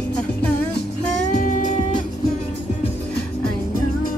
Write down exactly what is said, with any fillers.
(no speech)